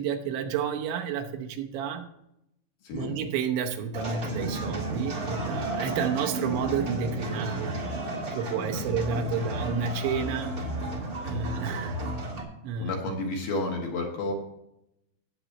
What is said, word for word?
L'idea che la gioia e la felicità non Sì. dipende assolutamente dai soldi, e da e dal nostro modo di declinarla, che può essere dato da una cena, ehm, Una ehm condivisione di qualco